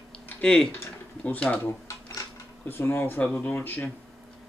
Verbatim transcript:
e ho usato questo nuovo frato dolce